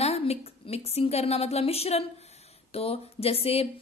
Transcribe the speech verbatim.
Mixing करना मतलब मिश्रण। तो जैसे